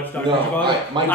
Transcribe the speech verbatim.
No, I, my